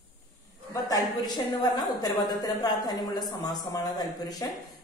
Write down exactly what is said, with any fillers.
അപ്പൊ തൽപുരുഷൻ എന്ന് പറഞ്ഞാൽ ഉത്തരപദത്തിന് പ്രാധാന്യമുള്ള സമാസമാണ് തൽപുരുഷൻ.